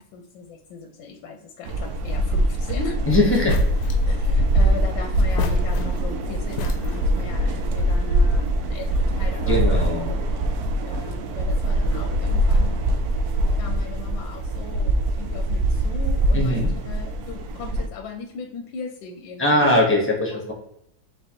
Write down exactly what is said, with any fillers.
fünfzehn, sechzehn, siebzehn, ich weiß es gar nicht, glaube ich eher fünfzehn. äh, da darf man ja nicht also noch so vierzehn Jahre nicht mehr oder eine ältere Teil. Genau. Ja, das war dann auch irgendwann, kam meine Mama auch so auf mich zu und mhm. meinte, du kommst jetzt aber nicht mit einem Piercing eben. Ah, okay, ich habe das schon vor.